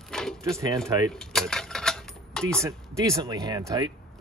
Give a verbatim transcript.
Just hand tight, but decent, decently hand tight.